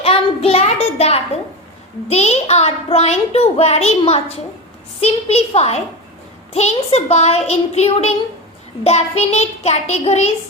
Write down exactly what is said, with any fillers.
I am glad that they are trying to very much simplify things by including definite categories